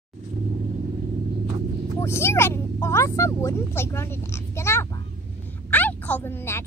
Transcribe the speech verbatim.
We're here at an awesome wooden playground in Escanaba. I call them magic